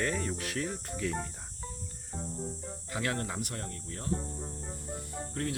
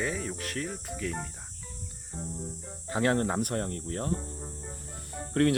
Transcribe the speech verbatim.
욕실 두 개입니다. 방향은 남서향이고요. 그리고 이제